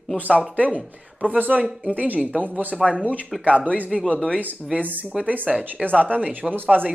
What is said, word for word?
no salto T um. Professor, entendi. Então você vai multiplicar dois vírgula dois vezes cinquenta e sete. Exatamente. Vamos fazer